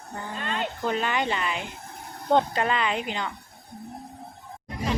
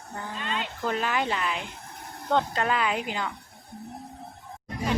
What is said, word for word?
มาคนหลายหลายรถก็หลายพี่น้อง